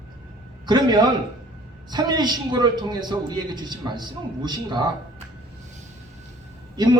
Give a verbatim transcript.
그러면 삼 일 신고를 통해서 우리에게 주신 말씀은 무엇인가? 인문